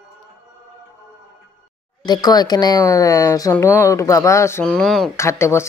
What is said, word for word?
देखो एखने सोनू और बाबा सोनू खाते बस